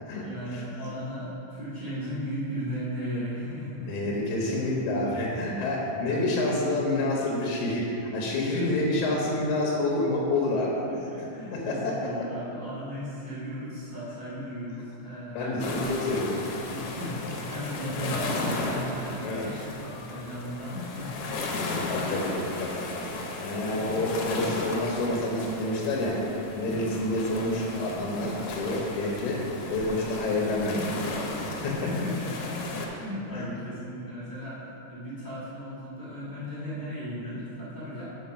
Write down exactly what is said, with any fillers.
Yani adana Türkiye'mizin büyük bir de değeri. Değeri kesinlikle abi. Ha, nevi şahsına münhasır bir şehir. Ha, şehrin nevi şahsına münhasır olur mu? Olur abi. Kesin, kesinlikle olur abi. Adana'yı seviyoruz, sa- saygı duyuyoruz. Ben de sizi çok seviyorum. Ben de Adanalıyım. Ee, Evet. e, canımdan. Tabii tabii tabii. Yani o ondan sonra sana demişler ya neredesin diye sormuş adamlar açıyor gelince. Böyle boşuna hayal vermeyin. Hayır, kesinlikle. Mesela e, bir tatil olduğunda ö- önce ne, nereye gidilir? Ta- tabii ki